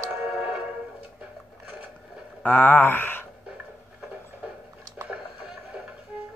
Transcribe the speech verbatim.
Ah.